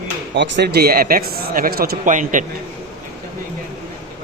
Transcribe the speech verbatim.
অক্সের যে অ্যাপেক্স অ্যাপেক্সটা হচ্ছে পয়েন্টেড,